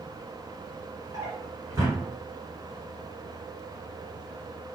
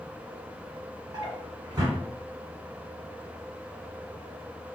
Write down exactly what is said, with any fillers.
(no speech)